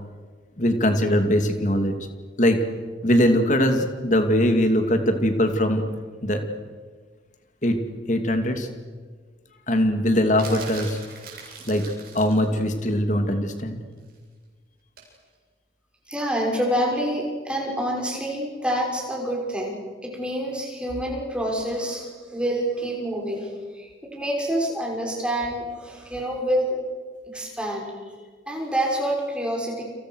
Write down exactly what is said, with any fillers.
will consider basic knowledge. Like, will they look at us the way we look at the people from the eight, 800s? And will they laugh at us like how much we still don't understand? Yeah, and probably, and honestly, that's a good thing. It means human process will keep moving. It makes us understand, you know, will expand. And that's what curiosity